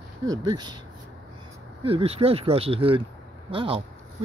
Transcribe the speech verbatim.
Yeah, big, yeah, big scratch across his hood. Wow.